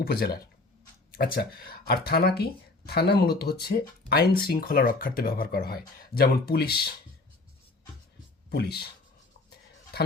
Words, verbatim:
উপজেলার। আচ্ছা, আর থানা কি? থানা মূলত হচ্ছে আইন শৃঙ্খলা রক্ষার্থে ব্যবহার করা হয়, যেমন পুলিশ পুলিশ